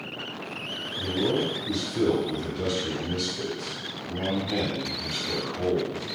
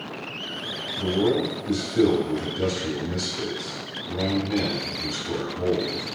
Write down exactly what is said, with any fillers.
The world is filled with industrial misfits, wrong men who score holes